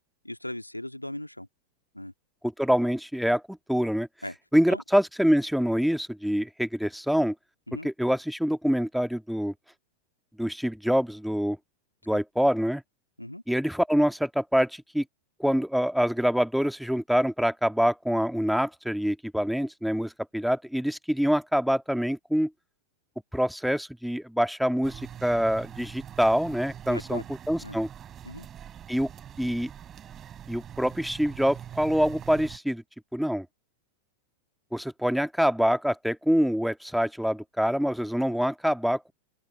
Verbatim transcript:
E os travesseiros e dorme no chão, né. Culturalmente é a cultura, né. O engraçado que você mencionou isso de regressão, porque eu assisti um documentário do do Steve Jobs do do iPod, né, Uhum. e ele falou numa certa parte que quando a as gravadoras se juntaram para acabar com a o Napster e equivalentes, né, música pirata, eles queriam acabar também com o processo de baixar música digital, né, canção por canção. E o e e o próprio Steve Jobs falou algo parecido, tipo: "Não" "vocês podem acabar até com o website lá do cara, mas vocês não vão acabar com"